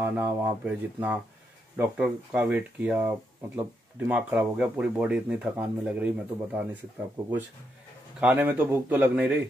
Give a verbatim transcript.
आना, वहाँ पे जितना डॉक्टर का वेट किया, मतलब दिमाग खराब हो गया, पूरी बॉडी इतनी थकान में लग रही, मैं तो बता नहीं सकता आपको कुछ। खाने में तो भूख तो लग नहीं रही,